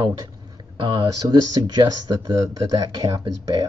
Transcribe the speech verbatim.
out. Uh, so this suggests that the that that cap is bad.